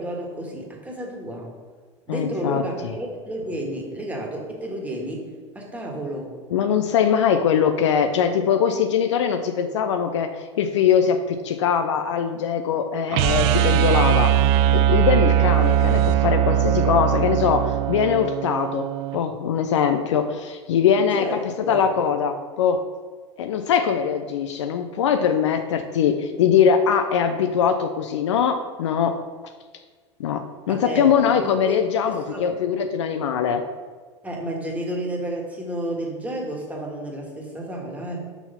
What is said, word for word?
vado così, a casa tua, Eh, dentro un infatti. locale, lo tieni legato e te lo tieni al tavolo. Ma non sai mai quello che cioè tipo questi genitori non si pensavano che il figlio si appiccicava al geco e si penzolava. I idem il cane, il cane può fare qualsiasi cosa, che ne so, viene urtato, boh, un esempio, gli viene Certo. calpestata la coda, boh, e non sai come reagisce, non puoi permetterti di dire ah, è abituato così, no, no, no, non sappiamo Eh, noi come mentre reagiamo, fighi- stavano figurati un animale. eh, ma i genitori del ragazzino del geco stavano nella stessa sala, eh.